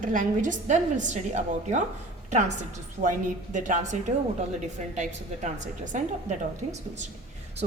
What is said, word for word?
languages, then we'll study about your translators. Why need the translator, what are the different types of the translators, and that all things we'll study.